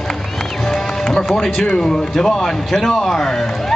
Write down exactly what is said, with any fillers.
Number forty-two, Devon Kennard.